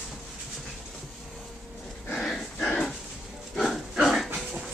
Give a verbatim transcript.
(no speech)